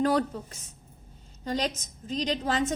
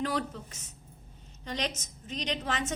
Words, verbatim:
notebooks. Now let's read it once again.